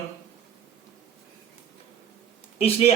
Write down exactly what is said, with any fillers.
इसलिए